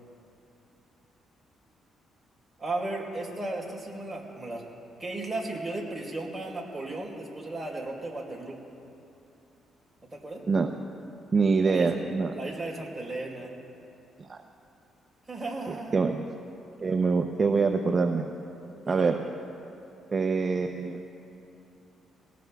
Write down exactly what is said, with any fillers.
A ver, esta, esta sí me la, me la... ¿Qué isla sirvió de prisión para Napoleón después de la derrota de Waterloo? ¿No te acuerdas? No, ni idea. No. La isla de Santa Elena. Qué bueno. ¿Qué, me, qué voy a recordarme? A ver. Eh...